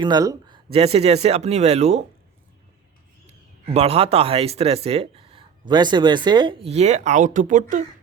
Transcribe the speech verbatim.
signal जैसे जैसे अपनी वैल्यू बढ़ाता है इस तरह से, वैसे वैसे ये आउटपुट